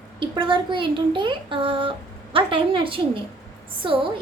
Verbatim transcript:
ఇప్పటి వరకు ఏంటంటే వాళ్ళ టైం నడిచింది. సో